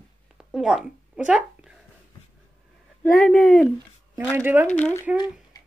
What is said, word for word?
one. What's that? Lemon. You want to do lemon? Okay.